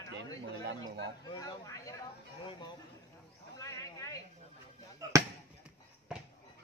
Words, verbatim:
Điểm mười lăm, mười một. mười một.